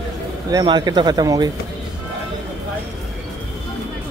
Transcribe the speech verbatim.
अरे मार्केट तो ख़त्म हो गई।